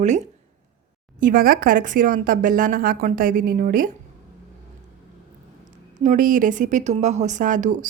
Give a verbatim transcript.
ಹುಳಿ ಇವಾಗ ಕರಗಿಸಿರೋ ಅಂಥ ಬೆಲ್ಲನ ಹಾಕ್ಕೊಳ್ತಾ ಇದ್ದೀನಿ ನೋಡಿ ನೋಡಿ ಈ ರೆಸಿಪಿ ತುಂಬ ಹೊಸದು